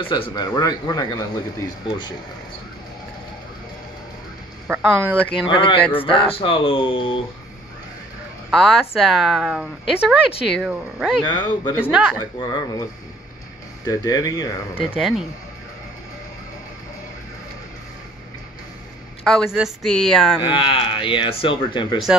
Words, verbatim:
This doesn't matter. We're not. We're not gonna look at these bullshit things. We're only looking for All the right, good reverse stuff. Hollow. Awesome. It's a Raichu, right? No, but it's it looks not. like one. I don't know what. Dedenne? I don't know. Dedenne. Oh, is this the um? Ah, yeah, Silver Tempest. Sil